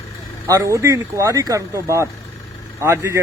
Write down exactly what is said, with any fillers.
ਔਰ ਉਹਦੀ ਇਨਕੁਆਇਰੀ ਕਰਨ ਤੋਂ ਬਾਅਦ ਅੱਜ